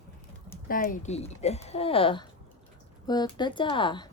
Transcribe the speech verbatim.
ได้ดีเด้อเวิร์กเด้อจ้า